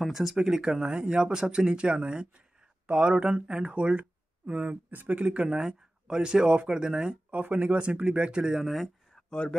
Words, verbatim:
Functions पे click करना है। यहाँ पर सबसे नीचे आना है, पावर बटन एंड होल्ड इस पर क्लिक करना है और इसे ऑफ़ कर देना है। ऑफ़ करने के बाद सिंपली बैक चले जाना है और